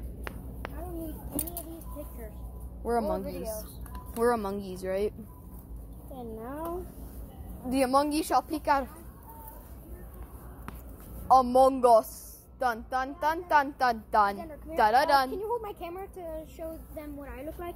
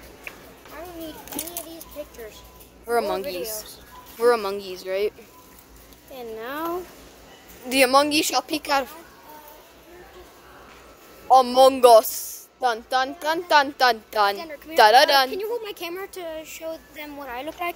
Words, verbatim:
I don't need any of these pictures. We're Among Us. We're Among Us, right? And now? The Among Us shall peek out. Among Us. Dun dun dun dun dun dun. Dun dun dun. Can you hold my camera to show them what I look like?